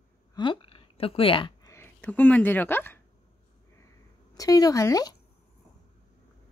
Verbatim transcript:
어? 덕구야, 덕구만 데려가? 초이도 갈래?